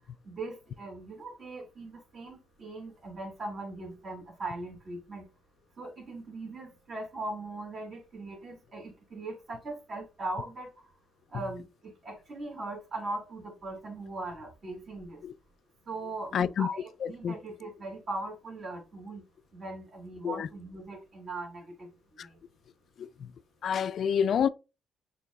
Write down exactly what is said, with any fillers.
This, uh, you know, they feel the same pain when someone gives them a silent treatment. So it increases stress hormones and it creates it creates such a self doubt that um, it actually hurts a lot to the person who are uh, facing this. So I I completely feel agree. that it is very powerful uh, tool when we want to Yeah. use it in a negative way. I agree. You know,